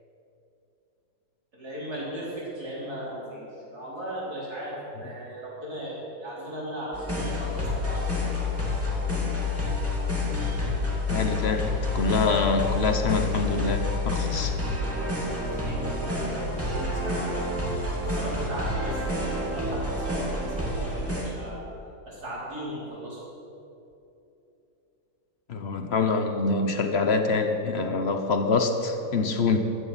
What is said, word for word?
لا اما البيرفكت لا اما مفيش، والله مش عارف يعني، ربنا يعافينا منها ويعافيكم يا رب. عادي زادت كلها كلها سمك الحمد لله أرخص. السمك عندي بيطلع كتير بس، بس عديهم وخلصهم. أنا مش هرجع لها تاني يعني، لو خلصت انسوني.